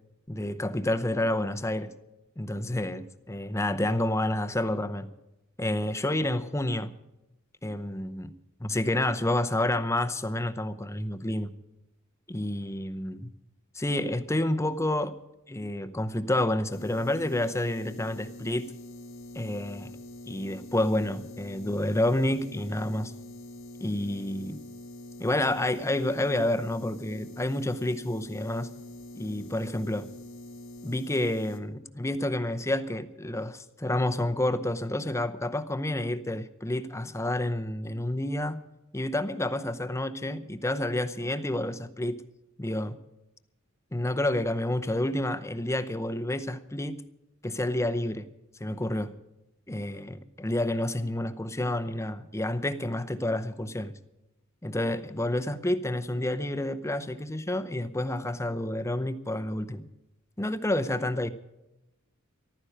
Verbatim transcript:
de Capital Federal a Buenos Aires. Entonces, eh, nada, te dan como ganas de hacerlo también. Eh, yo voy a ir en junio, em, así que nada, si vos vas ahora más o menos estamos con el mismo clima. Y mm, sí, estoy un poco eh, conflictuado con eso, pero me parece que voy a hacer directamente Split eh, y después, bueno, eh, Dubrovnik y nada más. Y igual ahí, ahí- ahí voy a ver, ¿no? Porque hay muchos Flixbus y demás. Y por ejemplo, vi que mm, vi esto que me decías que los tramos son cortos, entonces cap- capaz conviene irte de Split a Sadar en, en un día y también capaz de hacer noche y te vas al día siguiente y volvés a Split. Digo, no creo que cambie mucho. De última, el día que volvés a Split, que sea el día libre, se me ocurrió. Eh, el día que no haces ninguna excursión ni nada. Y antes quemaste todas las excursiones. Entonces, volvés a Split, tenés un día libre de playa y qué sé yo, y después bajás a Dubrovnik por lo último. No que creo que sea tanta.